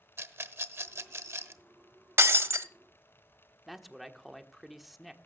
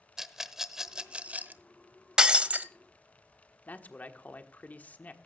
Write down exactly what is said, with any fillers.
That's what I call a pretty snick.